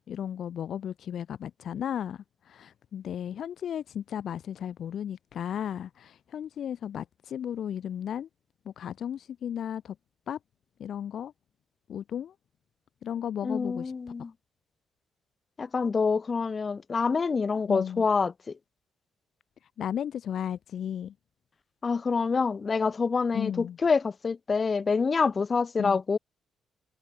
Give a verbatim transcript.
이런 거 먹어볼 기회가 많잖아. 근데 현지의 진짜 맛을 잘 모르니까 현지에서 맛집으로 이름난 뭐 가정식이나 덮밥 이런 거, 우동 이런 거 먹어보고 싶어. 음, 약간 너 그러면 라멘 이런 거 음, 좋아하지? 라멘도 좋아하지. 아, 그러면 내가 저번에 음, 도쿄에 갔을 때 맨야 음, 무사시라고